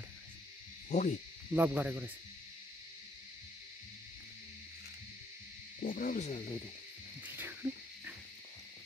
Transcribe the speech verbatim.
हो कि लभ गरेको रहेछ कोब्रा रहेछ